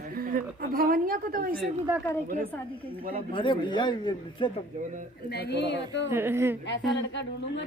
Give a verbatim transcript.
भवनिया को तो वैसे विदा करे क्या शादी के? अरे भैया ये तो नहीं, वो तो ऐसा लड़का ढूंढूंगा